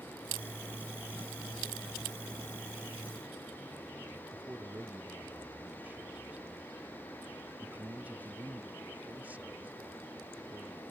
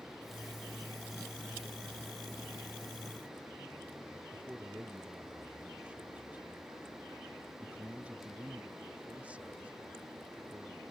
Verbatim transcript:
Before the lady went out on the canoes at the end of the hillside.